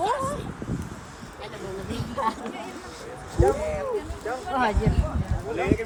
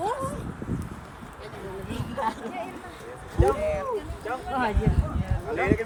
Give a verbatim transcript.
Oh, hadir.